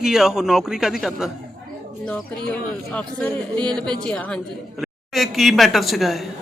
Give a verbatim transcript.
ਕੀ ਆ ਉਹ ਨੌਕਰੀ ਕਾਦੀ ਕਰਦਾ? ਨੌਕਰੀ ਉਹ ਅਫਸਰ ਰੇਲਵੇ ਚ ਆ। ਹਾਂਜੀ। ਇਹ ਕੀ ਮੈਟਰ ਸੀਗਾ ਇਹ?